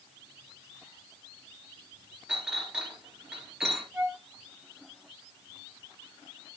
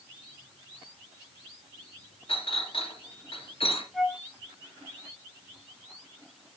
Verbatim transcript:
(no speech)